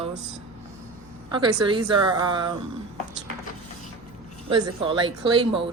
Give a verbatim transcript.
Okay, so these are um what is it called, like clay molded.